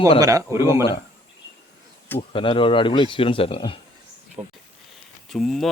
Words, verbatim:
കൊമ്പന ഒരു കൊമ്പന അടിപൊളി എക്സ്പീരിയൻസ് ആയിരുന്നു. ചുമ്മാ